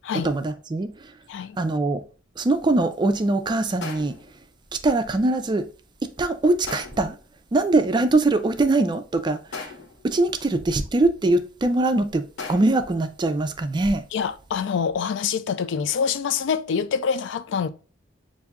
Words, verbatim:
はい、お友達に、はい、あのその子のお家のお母さんに来たら必ず一旦お家帰った、なんでランドセル置いてないのとか、うちに来てるって知ってるって言ってもらうのってご迷惑になっちゃいますかね。いや、あの、お話行った時にそうしますねって言ってくれはったん